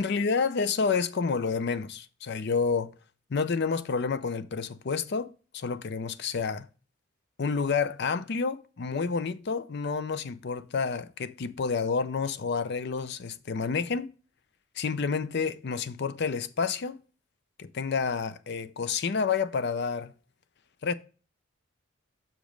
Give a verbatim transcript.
En realidad eso es como lo de menos. O sea, yo no tenemos problema con el presupuesto, solo queremos que sea un lugar amplio, muy bonito, no nos importa qué tipo de adornos o arreglos este, manejen, simplemente nos importa el espacio, que tenga eh, cocina, vaya, para dar, re-